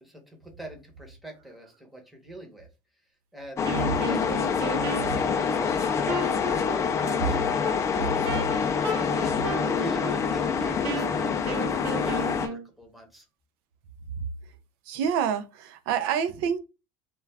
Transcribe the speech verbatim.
So to put that into perspective as to what you're dealing with. And for a couple of months. Yeah, I, I think